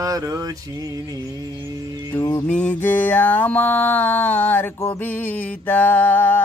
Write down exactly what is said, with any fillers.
চিনি তুমি যে আমার কবিতা।